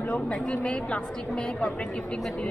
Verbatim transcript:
लोग मेटल में, प्लास्टिक में, कॉर्पोरेट गिफ्टिंग में